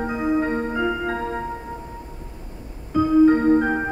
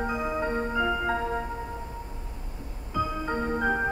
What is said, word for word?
(no speech)